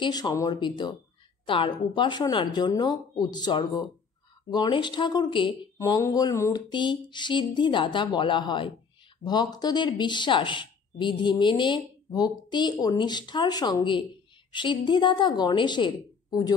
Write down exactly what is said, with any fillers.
কে সমর্পিত, তার উপাসনার জন্য উৎসর্গ। গণেশ ঠাকুরকে মঙ্গল মূর্তি, সিদ্ধিদাতা বলা হয়। ভক্তদের বিশ্বাস বিধি মেনে ভক্তি ও নিষ্ঠার সঙ্গে সিদ্ধিদাতা গণেশের পুজো